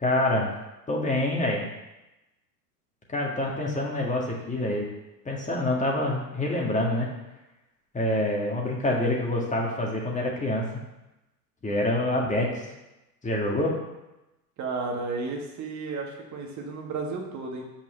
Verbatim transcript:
Cara, tô bem, velho. Cara, eu tava pensando um negócio aqui, velho. Pensando não, tava relembrando, né? É uma brincadeira que eu gostava de fazer quando era criança, que era a Bets. Você já jogou? Cara, esse acho que é conhecido no Brasil todo, hein?